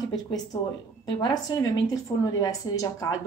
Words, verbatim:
Per questa preparazione ovviamente il forno deve essere già caldo.